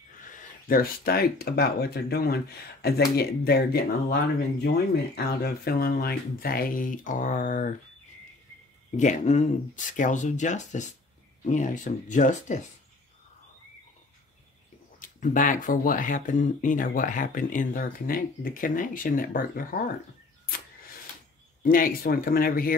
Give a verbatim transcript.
They're stoked about what they're doing. And they get, they're getting a lot of enjoyment out of feeling like they are getting scales of justice. You know, some justice back for what happened, you know, what happened in their connect, the connection that broke their heart. Next one, coming over here.